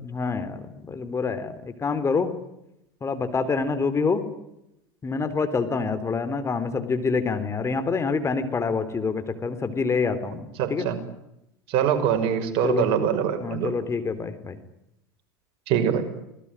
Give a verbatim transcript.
हाँ यार पहले बुरा है यार, एक काम करो थोड़ा बताते रहना जो भी हो। मैं ना थोड़ा चलता हूँ यार, थोड़ा है ना काम है, सब्जी वब्जी लेके आने यार। यहाँ पता है यहाँ भी पैनिक पड़ा है बहुत चीज़ों के चक्कर में, सब्जी ले ही आता हूँ। अच्छा ठीक है। अच्छा, चलो कोई नहीं, स्टोर चलो। कर लो पहले भाई हाँ अपना जो। चलो ठीक है, बाय बाय। ठीक है भाई।